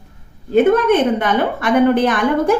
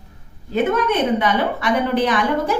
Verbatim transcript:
எதுவாக இருந்தாலும் அதனுடைய அளவுகள்